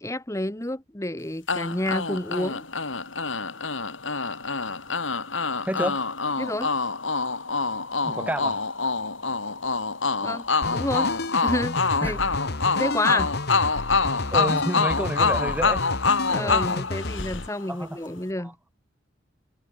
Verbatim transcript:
ép lấy nước để cả À, nhà à, cùng uống. à, à, à, à, à, à, à, à, Hết chưa? à, Biết rồi. à, à, à, à, Có cam à? à, à, à, à, à, Vâng, à, đúng rồi. à, à, Đây, à, à, dễ quá à? à, à, Ừ, à, mấy câu này có vẻ hơi dễ. à, à, Ờ, à. thế thì lần sau mình phải đổi mới được.